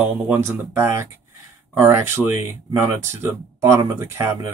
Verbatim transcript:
and the ones in the back are actually mounted to the bottom of the cabinet